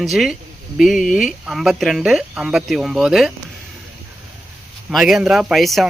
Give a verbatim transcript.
அஞ்சு பிஇ ஐம்பத்தி ரெண்டு ஐம்பத்தி ஒம்பது மகேந்திரா பைசா